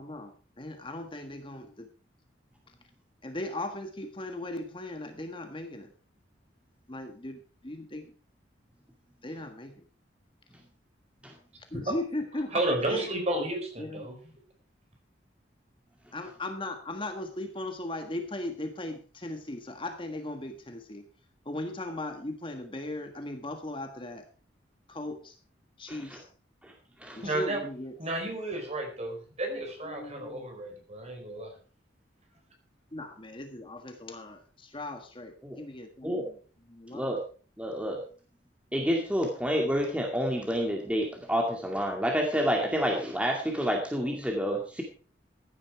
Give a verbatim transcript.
Come on, man. I don't think they're going to. If they offense keep playing the way they playing, they're not making it. Like, dude, you they they not making it. Hold up, don't sleep on Houston though. I'm I'm not I'm not gonna sleep on them. So like they played they played Tennessee, so I think they're gonna beat Tennessee. But when you're talking about you playing the Bears, I mean Buffalo after that, Colts, Chiefs. Now, that, now you is right though. That nigga Stroud kind of overrated, bro. I ain't gonna lie. Nah, man, this is offensive line. Stroud straight. Give me it. Look, look, look. It gets to a point where we can only blame the, the offensive line. Like I said, like I think like last week or like two weeks ago,